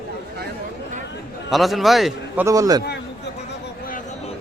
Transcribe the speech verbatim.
ভালো আছেন ভাই? কত বললেন?